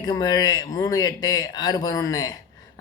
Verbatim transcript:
ஏழு மூணு எட்டு ஆறு பதினொன்று